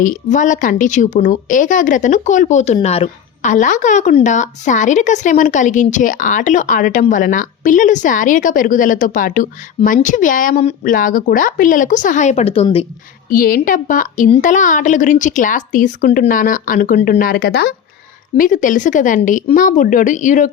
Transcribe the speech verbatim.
వాళ్ళ కంటి చూపును ఏకాగ్రతను కోల్పోతున్నారు. అలా కాకుండా శారీరక శ్రమను కలిగించే ఆటలు ఆడటం వలన పిల్లలు శారీరక పెరుగుదలతో పాటు మంచి వ్యాయామం లాగా కూడా పిల్లలకు సహాయపడుతుంది. ఏంటబ్బా ఇంతలా ఆటల గురించి క్లాస్ తీసుకుంటున్నానా అనుకుంటున్నారు కదా. మీకు తెలుసు కదండి, మా బుడ్డోడు యూరో